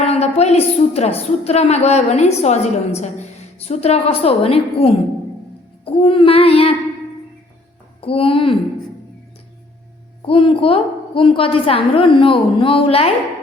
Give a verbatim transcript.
त पहिले सूत्र सूत्रमा गयो भने सजिलो हुन्छ। सूत्र कस्तो हो भने कुम कुममा यहाँ कुम कुमको कुम कति छ हाम्रो नौ नौ लाई